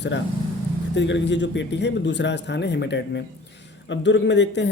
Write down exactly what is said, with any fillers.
दूसरा छत्तीसगढ़ की जो पेटी है वो दूसरा स्थान है हेमेटाइट में। अब दुर्ग में देखते हैं